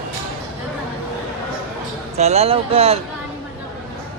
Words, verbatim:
चला लवकर.